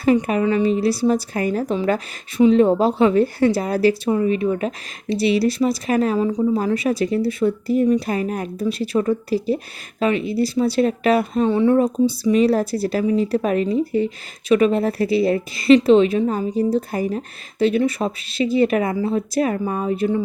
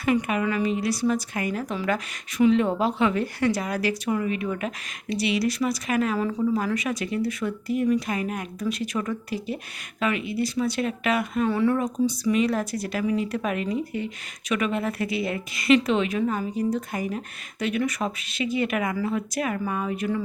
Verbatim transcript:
কারণ আমি ইলিশ মাছ খাই না। তোমরা শুনলে অবাক হবে যারা দেখছো আমার ভিডিওটা, যে ইলিশ মাছ খায় না এমন কোনো মানুষ আছে, কিন্তু সত্যিই আমি খাই না একদম সেই ছোটোর থেকে। কারণ ইলিশ মাছের একটা হ্যাঁ অন্যরকম স্মেল আছে যেটা আমি নিতে পারিনি সেই ছোটোবেলা থেকেই আর কি। তো ওই জন্য আমি কিন্তু খাই না। তো ওই জন্য সব শেষে গিয়ে এটা রান্না হচ্ছে, আর মা ওই জন্য